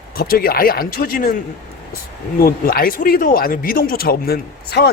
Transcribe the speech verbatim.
갑자기 아예 안 쳐지는, 뭐 아예 소리도 안, 미동조차 없는 상황.